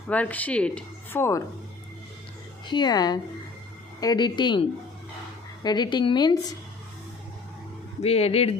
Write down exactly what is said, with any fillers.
Worksheet four. Here editing. Editing means we edit